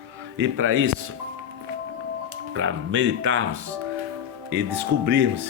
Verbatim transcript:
E para isso, para meditarmos e descobrirmos